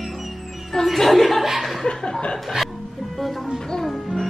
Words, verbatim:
깜짝이야. 예쁘다. 응.